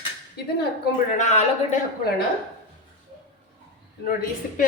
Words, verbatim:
ಇದನ್ನು ಹಾಕ್ಕೊಂಡ್ಬಿಡೋಣ. ಆಲೂಗಡ್ಡೆ ಹಾಕ್ಕೊಳ್ಳೋಣ. ನೋಡಿ ಸಿಪ್ಪೆ